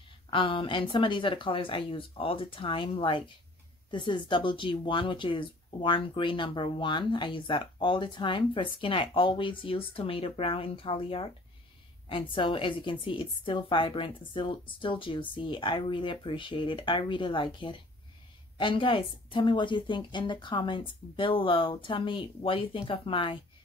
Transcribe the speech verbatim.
Um, and some of these are the colors I use all the time. Like this is double G one, which is warm gray number one. I use that all the time. For skin, I always use tomato brown in Kali Art. And so as you can see, it's still vibrant, still still juicy. I really appreciate it. I really like it. And guys, tell me what you think in the comments below. Tell me what you think of my